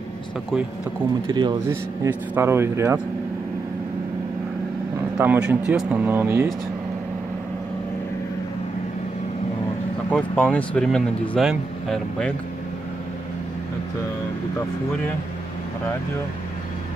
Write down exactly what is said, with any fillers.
С такой, такого материала. Здесь есть второй ряд. Там очень тесно, но он есть. Вот. Такой вполне современный дизайн. Airbag. Это бутафория, радио.